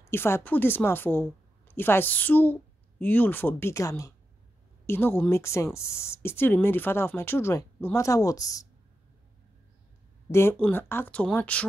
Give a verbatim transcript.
if I put this man for, if I sue Yul for bigamy, it not go make sense. It still remain the father of my children, no matter what. Then una act on one try